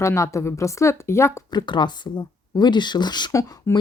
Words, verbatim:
гранатовий браслет, як прикрасила. Вирішила, що ми